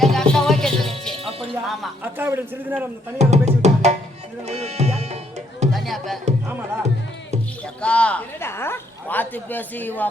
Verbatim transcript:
எங்க அக்கா ஓகே சொல்லிச்சு. அப்படியா? ஆமா. அக்காவிடம் சிறிது நேரம் தனியாக பேசி விட்டாங்க. தனியாக? ஆமாடா. அக்கா பாத்து பேசி